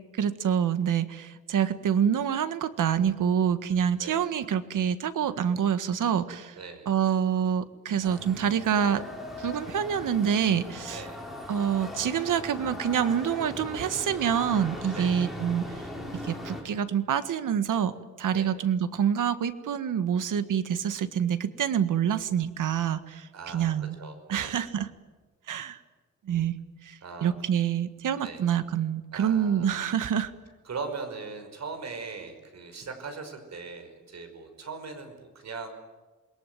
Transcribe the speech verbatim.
그렇죠. 근데 제가 그때 운동을 하는 것도 아니고 그냥 네. 체형이 그렇게 타고난 거였어서 네. 어 그래서 좀 다리가 굵은 편이었는데 네. 어 지금 생각해 보면 그냥 운동을 좀 했으면 네. 이게 좀 이게 붓기가 좀 빠지면서 다리가 네. 좀 더 건강하고 이쁜 모습이 됐었을 텐데 그때는 몰랐으니까 아 그냥 그렇죠. 네. 네. 아 '이렇게 네. 태어났구나.' 약간 그런 아. 그러면은 처음에 그 시작하셨을 때 이제 뭐 처음에는 뭐 그냥